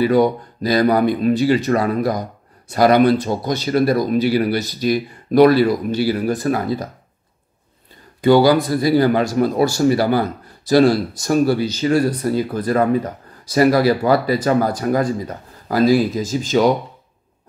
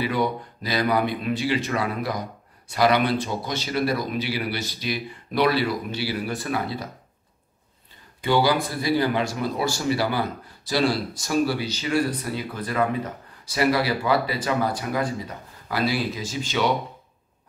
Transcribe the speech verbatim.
이로 내 마음이 움직일 줄 아는가? 사람은 좋고 싫은 대로 움직이는 것이지 논리로 움직이는 것은 아니다. 교감 선생님의 말씀은 옳습니다만 저는 성급이 싫어졌으니 거절합니다. 생각의 밭대자 마찬가지입니다. 안녕히 계십시오.